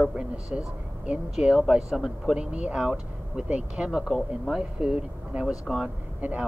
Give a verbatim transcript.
witnesses in jail by someone putting me out with a chemical in my food, and I was gone an hour.